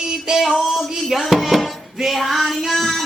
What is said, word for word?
ਤੇ ਹੋ ਗਈ ਜੈ ਵਿਹਾਰੀਆਂ